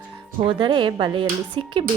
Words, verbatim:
ಹೋದರೆ ಬಲೆಯಲ್ಲಿ ಸಿಕ್ಕಿ